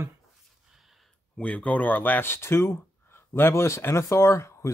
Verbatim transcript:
We'll go to our last two, Lebolus Enethor, who's